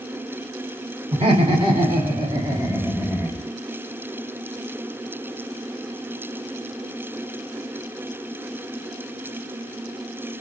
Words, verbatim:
(no speech)